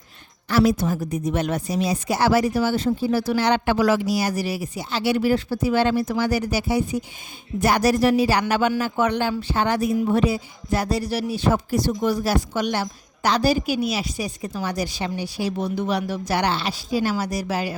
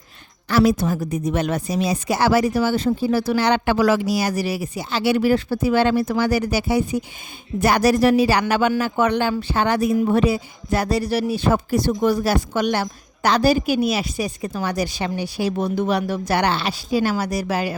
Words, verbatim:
আমি তোমাকে দিদি ভালোবাসি। আমি আজকে আবারই তোমাকে সঙ্গে নতুন আর একটা ব্লগ নিয়ে হাজির হয়ে গেছি। আগের বৃহস্পতিবার আমি তোমাদের দেখাইছি যাদের জন্য রান্নাবান্না করলাম সারা দিন ভরে, যাদের জন্য সব কিছু গোছগাছ করলাম, তাদেরকে নিয়ে আসছে আজকে তোমাদের সামনে। সেই বন্ধুবান্ধব যারা আসলেন আমাদের